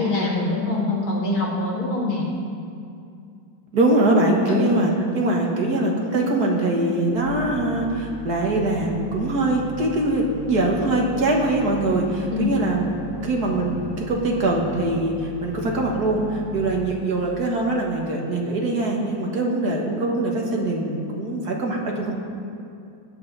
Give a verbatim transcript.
Làm được, đúng hông? Hông còn đi học nữa, đúng hông nè? Đúng rồi đó bạn, kiểu như mà nhưng mà, kiểu như là, công ty của mình thì nó, ơ, lại làm cũng hơi cái cái giờ cũng hơi trái ngay với mọi người. Kiểu như Ừm. là, khi mà mình cái công ty cần thì mình cũng phải có mặt luôn, dù là nh dù là cái hôm đó là ngày nghỉ ngày nghỉ đi ha, nhưng mà cái vấn đề có vấn đề phát sinh thì mình cũng phải có mặt ở trong công